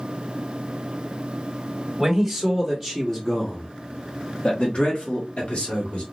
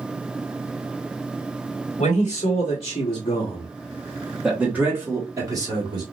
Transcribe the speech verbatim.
When he saw that she was gone, that the dreadful episode was